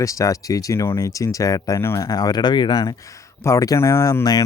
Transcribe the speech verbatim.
Statue ചേച്ചി നോണീച്ചിയും ചേട്ടനും അവരുടെ വീടാണ്. അപ്പോൾ അവിടേക്കാണ് വന്നത്.